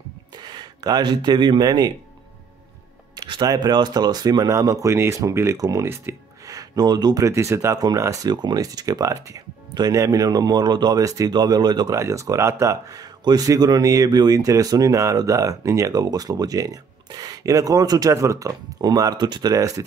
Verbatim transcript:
Kažite vi meni, šta je preostalo svima nama koji nismo bili komunisti, no odupreti se takvom nasilju komunističke partije. To je neminovno moralo dovesti i dovelo je do građanskog rata, koji sigurno nije bio u interesu ni naroda, ni njegovog oslobođenja. I na koncu četvrto, u martu četrdeset